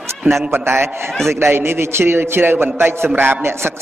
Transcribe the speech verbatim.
năng vận tải dịch đầy ní vì chia chia vận tải xâm rạp nè sắc